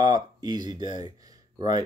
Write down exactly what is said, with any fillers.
Easy day, right?